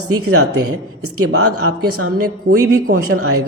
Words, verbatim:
सीख जाते हैं, इसके बाद आपके सामने कोई भी क्वेश्चन आएगा